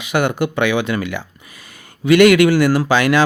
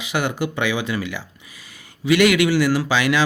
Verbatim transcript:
കർഷകർക്ക് പ്രയോജനമില്ല. വിലയിടിവിൽ നിന്നും പൈനാപ്പിൾ